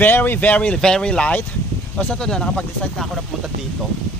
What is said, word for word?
very very very light. O sa to na nakapag-decide na ako na pumunta dito.